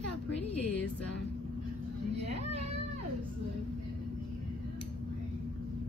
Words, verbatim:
Look how pretty it is. Um, yes.